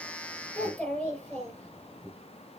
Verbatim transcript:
Not the refill.